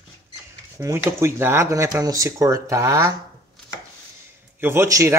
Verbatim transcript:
Com muito cuidado, né? Pra não se cortar. Eu vou tirar